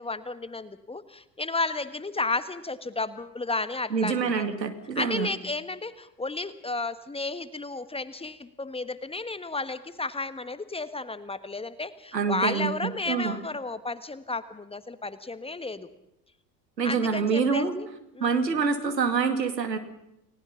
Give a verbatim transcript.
వంట వండినందుకు నేను వాళ్ళ దగ్గర నుంచి ఆశించొచ్చు డబ్బులు గాని అట్లాంటివి నిజమేనండి. గాని. అంటే ఖచ్చితంగా. లైక్ ఏంటంటే ఓన్లీ ఆహ్, స్నేహితులు ఫ్రెండ్‌షిప్ మీదటనే నేను వాళ్ళకి సహాయం అనేది చేశాననమాట. లేదంటే అంతేనండి. వాళ్ళెవరో హ్మ్. మేమెవరమో పరిచయం కాకముందు అసలు పరిచయమే లేదు. నిజంగానే. అందుకని మీరు చెప్పేసి హ్మ్. మంచి మనసుతో సహాయం చేశారండి.